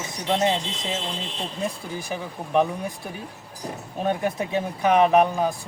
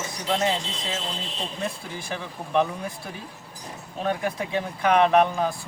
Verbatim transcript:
মিষ্টি বানায় দিছে। উনি খুব মিস্ত্রি হিসাবে খুব ভালো মিস্ত্রি। ওনার কাছ থেকে আমি খাওয়া ডালনা